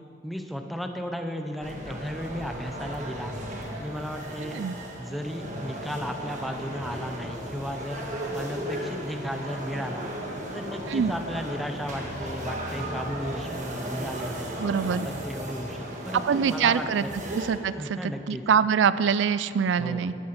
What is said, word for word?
मी स्वतःला तेवढा वेळ दिला नाही, तेवढा वेळ मी अभ्यासाला दिला आणि मला वाटते जरी निकाल आपल्या बाजूने आला नाही किंवा जर अनपेक्षित निकाल जर मिळाला, तर नक्कीच हं. आपल्याला निराशा वाटते, वाटते काहून यश अ, मिळालं नाही, बरोबर. आपलं ते एवढं होऊ शकतं. आपण परंतु मला विचार करत वाटतंय असतो सतत, हं, सतत, की नक्कीच. का बरं आपल्याला यश मिळालं हो. नाही?